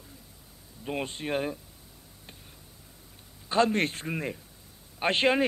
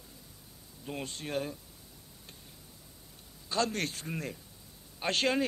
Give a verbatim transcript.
동시에 감이 죽네. 아시아니